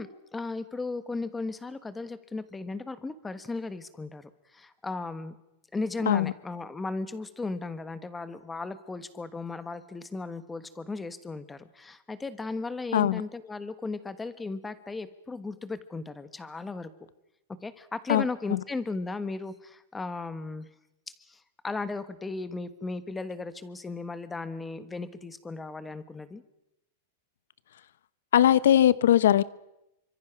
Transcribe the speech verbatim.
ఆహ్, ఇప్పుడు కొన్ని కొన్ని సార్లు కథలు చెప్తున్నప్పుడు ఏంటంటే, వాళ్ళు కొన్ని పర్సనల్‌గా తీసుకుంటారు. ఆహ్, నిజంగానే అవును. ఆహ్, మనం చూస్తూ ఉంటాం గదా! అంటే వాళ్ళు వాళ్ళకి పోల్చుకోవటం, మన వాళ్ళకి తెలిసిన వాళ్ళని పోల్చుకోవటం చేస్తూ ఉంటారు. అయితే దానివల్ల అవును. ఏంటంటే, వాళ్ళు కొన్ని కథలకి ఇంపాక్ట్ అయ్యి ఎప్పుడు గుర్తుపెట్టుకుంటారవి చాలా వరకు. ఓకే. అట్లేమైనా ఒక అవును. ఇన్సిడెంట్ ఉందా? మీరు ఆహ్, అలాంటిదొకటి మీ మీ పిల్లల దగ్గర చూసింది, మళ్ళీ దాన్ని వెనక్కి తీసుకొని రావాలి అనుకున్నది? అలా అయితే ఎప్పుడూ జరగ